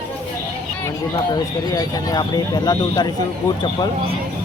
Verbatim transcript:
મંદિરમાં પ્રવેશ કરી રહ્યા છે અને આપણે પહેલાં તો ઉતારીશું બૂટ ચપ્પલ.